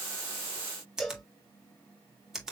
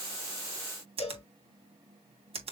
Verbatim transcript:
(no speech)